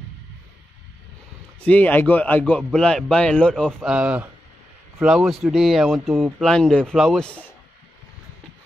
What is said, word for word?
See, I got I got buy a lot of uh, flowers today. I want to plant the flowers.